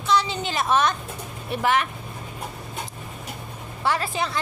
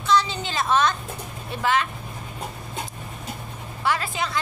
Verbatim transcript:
Kanin nila, oh. Diba? Para siyang